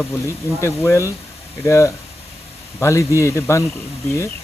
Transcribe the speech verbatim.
বলি ইন্টেগুয়েল এটা বালি দিয়ে এটা বান দিয়ে